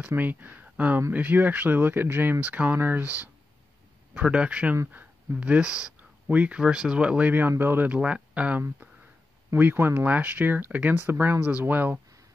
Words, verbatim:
with me. Um, if you actually look at James Conner's production this week versus what Le'Veon Bell did la um, week one last year against the Browns as well,